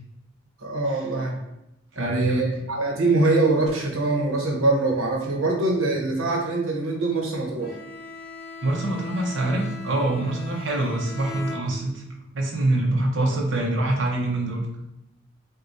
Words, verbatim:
اه والله. يعني يعني على قديم، وهي وراس الشيطان وراس البر وما اعرفش ايه، وبرضه اللي اللي طلع ترند اليومين دول مرسى مطروح. مرسى مطروح، بس عارف اه مرسى مطروح حلو بس بحر متوسط. حاسس ان البحر المتوسط يعني راحت عليه اليومين دول.